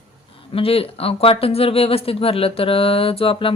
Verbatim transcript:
म्हणजे कॉटन जर व्यवस्थित भरलं तर जो आपला